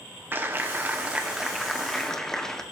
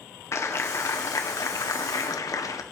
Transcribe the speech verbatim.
(no speech)